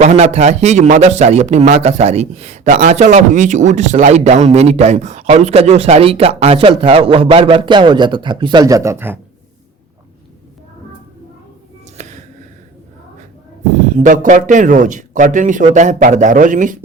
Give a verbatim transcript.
पहना था his mother sari, अपनी माँ का sari. The Aanchal of which would slide down many time, और उसका जो साड़ी का आंचल था वह बार बार क्या हो जाता था, फिसल जाता था। The curtain rose, curtain means होता है पर्दा, रोज मीन्स